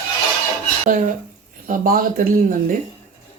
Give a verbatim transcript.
ఇలా బాగా తెరిలిందండి.